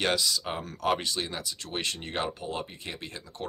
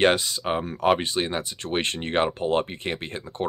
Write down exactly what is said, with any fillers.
yes, um, obviously in that situation, you got to pull up. You can't be hitting the quarter.